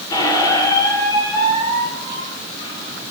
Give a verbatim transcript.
(no speech)